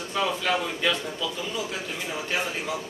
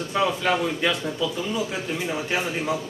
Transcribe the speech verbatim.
Това в ляво и в дясно е по-тъмно, където е минала тя, нали, малко